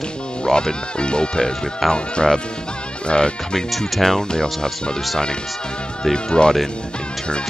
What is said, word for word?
Robin Lopez. We have Alan Crabb uh, coming to town. They also have some other signings they brought in in terms